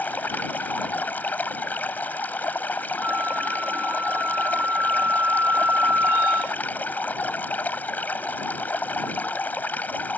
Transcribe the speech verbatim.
(no speech)